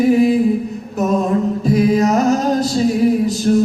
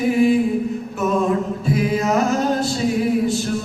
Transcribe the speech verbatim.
কণ্ঠে আসে।